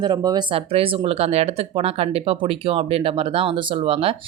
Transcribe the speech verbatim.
ரொம்பவே சர்ப்ரைஸ், உங்களுக்கு அந்த இடத்துக்கு போனால் கண்டிப்பாக பிடிக்கும் அப்படின்ற மாதிரி தான் வந்து சொல்லுவாங்க.